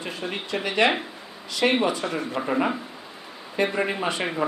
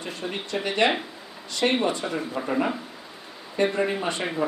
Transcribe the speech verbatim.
শরীর চলে যায় সেই বছরের ঘটনা, ফেব্রুয়ারি মাসের ঘটনা।